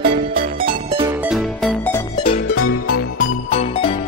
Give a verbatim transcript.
(no speech)